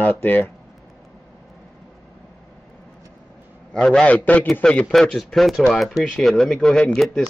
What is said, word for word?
out there. All right, thank you for your purchase, Pinto. I appreciate it. Let me go ahead and get this